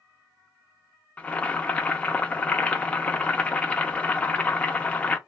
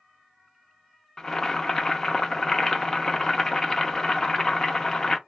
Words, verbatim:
(no speech)